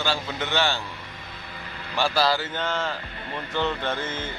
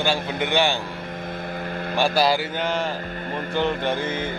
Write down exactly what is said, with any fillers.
Terang benderang, mataharinya muncul dari